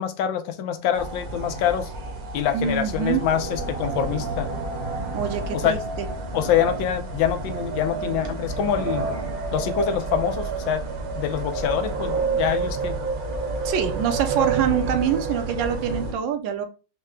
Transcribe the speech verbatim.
más caro, las casas más caras, los créditos más caros, y la generación uh-huh. es más este, conformista. Oye, qué o sea, triste. O sea, ya no tiene, ya no tiene, ya no tiene hambre. Es como el, los hijos de los famosos, o sea, de los boxeadores, pues ya ellos que... Sí, no se forjan un camino, sino que ya lo tienen todo, ya lo